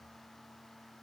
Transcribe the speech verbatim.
(no speech)